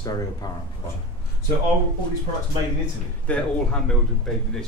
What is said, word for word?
Stereo Power. Right. So are all these products made in Italy? They're all hand milled and made in Italy.